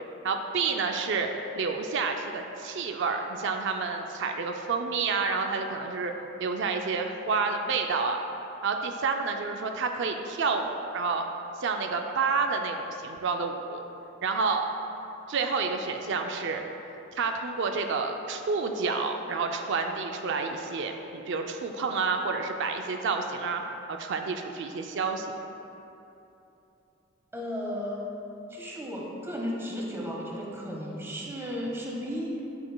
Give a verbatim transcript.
然后 B 呢是留下这个气味儿，你像他们采这个蜂蜜啊，然后它就可能是留下一些花的味道啊。然后第三个呢就是说它可以跳舞，然后像那个八的那种形状的舞。然后最后一个选项是它通过这个触角，然后传递出来一些，你比如触碰啊，或者是摆一些造型啊，然后传递出去一些消息。呃，就是我个人的直觉吧，我觉得可能是是 B。